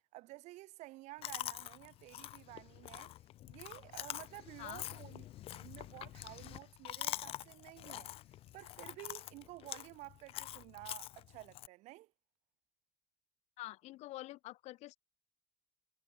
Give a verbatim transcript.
अब जैसे ये सैयां गाना है या तेरी दीवानी है, ये अ, मतलब लो हाँ। टोन में है, इनमें बहुत हाई नोट्स मेरे हिसाब से नहीं है, पर फिर भी इनको वॉल्यूम अप करके सुनना अच्छा लगता है, नहीं? हाँ, इनको वॉल्यूम अप करके